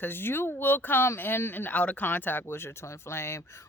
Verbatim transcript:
Because you will come in and out of contact with your twin flame,